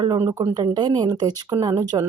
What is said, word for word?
వండుకుంటుంటే నేను తెచ్చుకున్నాను జొన్న